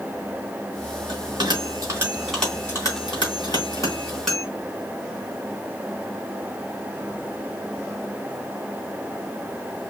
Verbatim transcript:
(no speech)